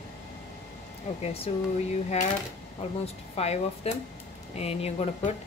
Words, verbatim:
Okay, so you have almost five of them, and you're going to put